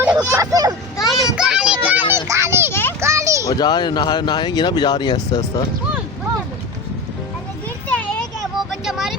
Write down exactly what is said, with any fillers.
और जा रहे नहा नहाएंगे ना भी जा रही है आस्ता आस्ता। वो बच्चा हमारे